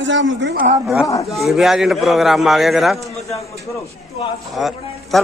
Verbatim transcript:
ये भी आज प्रोग्राम आ गया करा।